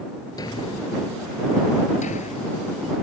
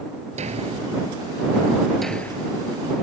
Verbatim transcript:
(no speech)